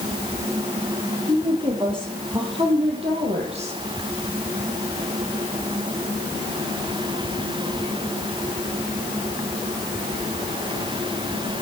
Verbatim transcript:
He will give us a hundred dollars.